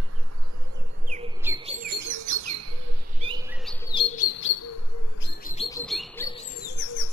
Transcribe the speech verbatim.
(no speech)